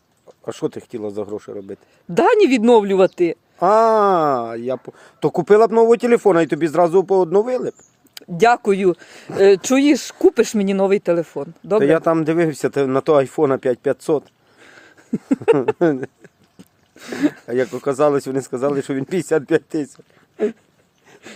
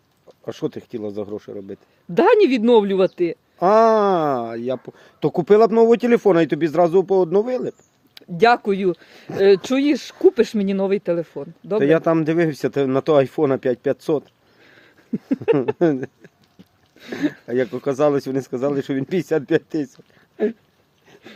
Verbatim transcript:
А що ти хотіла за гроші робити? Дані відновлювати. А, я то купила б нового телефона і тобі зразу поодновили б. Дякую. Чуєш, купиш мені новий телефон. Добре? Та я там дивився на то айфон п'ять п'ятсот. А як оказалось, вони сказали, що він п'ятдесят п'ять тисяч.